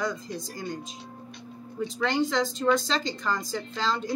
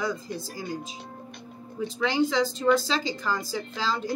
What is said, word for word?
of his image. Which brings us to our second concept found in